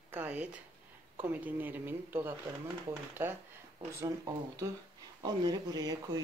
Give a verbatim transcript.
Gayet komodinlerimin, dolaplarımın boyu da uzun oldu. Onları buraya koyuyorum.